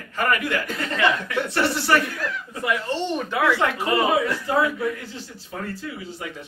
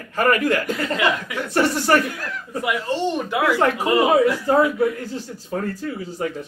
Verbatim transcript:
How did I do that? Yeah. So it's just like it's like oh dark. It's like cool. It's dark, but it's just it's funny too because it's like that's